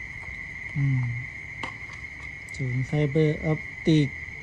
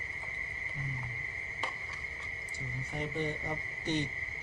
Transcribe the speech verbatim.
ศูนย์ไฟเบอร์ออปติก